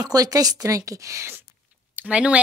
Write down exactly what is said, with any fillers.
uma coisa tá estranha aqui. Mas não é.